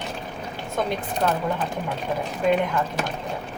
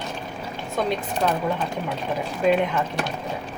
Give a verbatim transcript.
So mix ಕಾಳುಗಳು ಹಾಕಿ ಮಾಡ್ತಾರೆ, ಬೇಳೆ ಹಾಕಿ ಮಾಡ್ತಾರೆ.